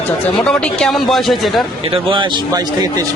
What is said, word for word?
আচ্ছা আচ্ছা, মোটামুটি কেমন বয়স হয়েছে এটার? এটার বয়স বাইশ থেকে তেইশ।